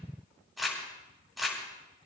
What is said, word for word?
(no speech)